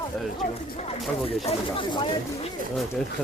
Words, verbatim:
지금 알고 계십니다.